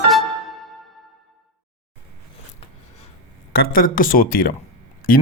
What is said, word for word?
கர்த்தருக்கு ஸ்தோத்திரம்.